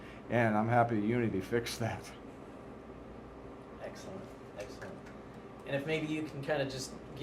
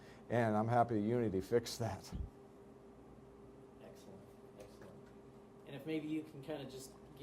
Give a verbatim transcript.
And I'm happy Unity fixed that. Excellent, excellent. And if maybe you can kind of just